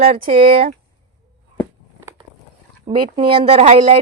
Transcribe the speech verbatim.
Colour છે. બીટની અંદર હાઇલાઇટ